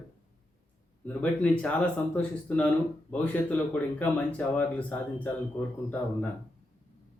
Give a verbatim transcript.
దీన్ని బట్టి నేను చాలా సంతోషిస్తున్నాను. భవిష్యత్తులో కూడా ఇంకా మంచి అవార్డులు సాధించాలని కోరుకుంటా ఉన్నాను.